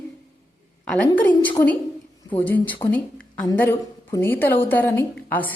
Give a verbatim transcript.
అలంకరించుకుని పూజించుకుని అందరూ పునీతులవుతారని ఆశిస్తున్నాను.